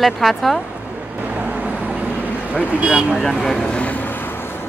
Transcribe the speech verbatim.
थाहा छ? खै त्यति राम्रो जानकारी छैन।